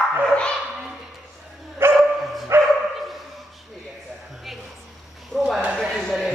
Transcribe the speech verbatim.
Még egyszer. Próbálnak elképzelni.